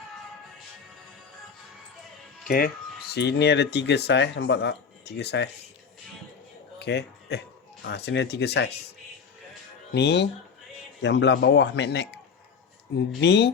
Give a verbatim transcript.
Okay, sini ada tiga saiz, nampak tak? Tiga saiz. Okay, eh, ha, sini ada tiga saiz. Ni yang belah bawah magnet. Ni